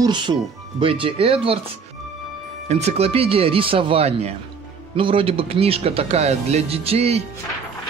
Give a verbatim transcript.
курсу Бетти Эдвардс энциклопедия рисования. Ну, вроде бы книжка такая для детей.